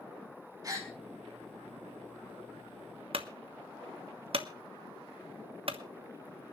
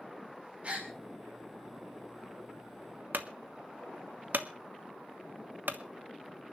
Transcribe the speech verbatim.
(no speech)